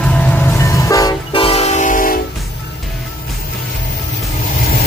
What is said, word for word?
(no speech)